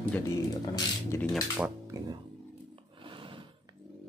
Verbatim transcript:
jadi apa namanya jadi nyepot gitu.